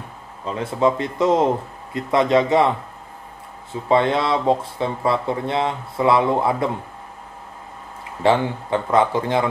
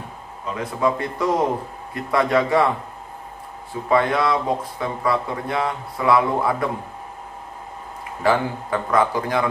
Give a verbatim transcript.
Oleh sebab itu kita jaga supaya box temperaturnya selalu adem dan temperaturnya rendah.